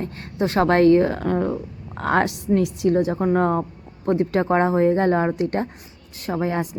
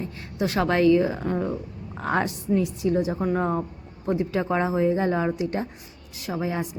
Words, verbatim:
তো সবাই আস নিচ্ছিল যখন প্রদীপটা করা হয়ে গেল, আরতিটা সবাই আস